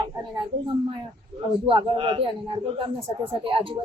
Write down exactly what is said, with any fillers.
અને નારગોલ ગામમાં વધુ આગળ વધે અને નારગોલ ગામના સાથે સાથે આજુબાજુ